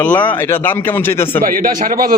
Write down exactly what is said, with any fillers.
আল্লাহ, এটা দাম কেমন চাইতেছেন ভাই? এটা সাড়ে পাঁচ